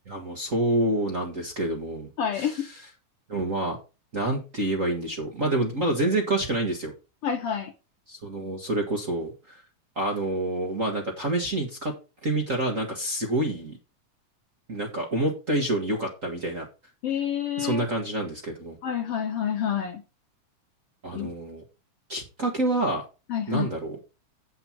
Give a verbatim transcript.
いや、もうそうなんですけれども、はい。でもまあ、なんて言えばいいんでしょう。まあでも、まだ全然詳しくないんですよ。はいはい。その、それこそ、あの、まあなんか試しに使ってみたら、なんかすごい、なんか思った以上に良かったみたいな、そんなええ感じなんですけれども、はいはいはいはい。あえの、きっかけは、はいはい。なんだろう。